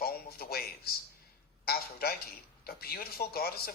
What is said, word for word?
foam of the waves. Aphrodite, the beautiful goddess of